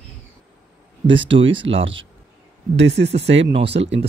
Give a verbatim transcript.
This too is large. This is the same nozzle in the